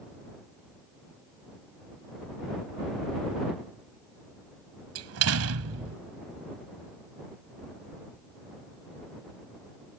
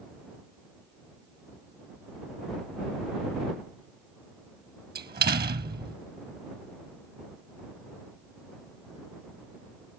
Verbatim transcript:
(no speech)